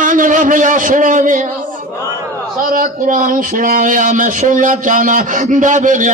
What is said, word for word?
सुना सारा कुरान सुनाया मैं सुनना चाहना